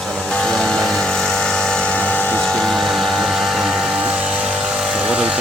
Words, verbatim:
చాలా రుచిగా ఉన్నాయని తీసుకెళ్ళిన వాళ్ళందరూ చెప్పడం జరిగింది. ఎవరైతే